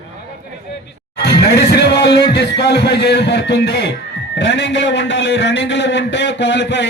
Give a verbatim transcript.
నడిచిన వాళ్ళు డిస్క్వాలిఫై చేయబడుతుంది. రన్నింగ్ లో ఉండాలి, రన్నింగ్ లో ఉంటే క్వాలిఫై